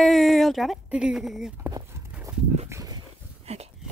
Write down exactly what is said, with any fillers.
Girl, drop it. Okay.